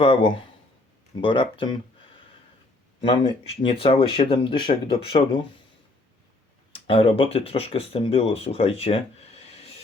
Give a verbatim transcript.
trwało, bo raptem mamy niecałe siedem dyszek do przodu, a roboty troszkę z tym było, słuchajcie.